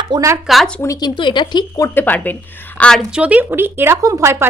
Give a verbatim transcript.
ওনার কাজ উনি কিন্তু এটা ঠিক করতে পারবেন। আর যদি উনি এরকম ভয় পাচ্ছেন